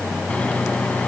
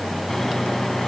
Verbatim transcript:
(no speech)